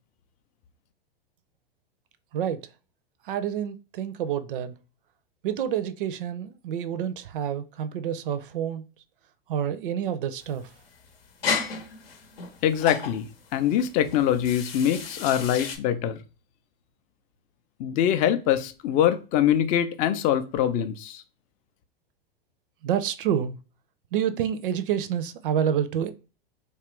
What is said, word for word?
Right. I didn't think about that. Without education, we wouldn't have computers or phones or any of that stuff. Exactly. And these technologies makes our life better. They help us work, communicate and solve problems. That's true. Do you think education is available to